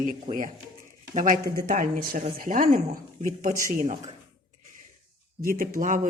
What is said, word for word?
лікує. Давайте детальніше розглянемо відпочинок. Діти плавають.